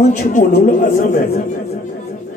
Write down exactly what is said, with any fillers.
ulul azam है।